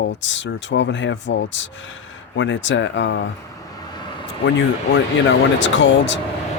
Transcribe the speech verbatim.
volts or twelve and a half volts when it's at uh, when you when, you know when it's cold.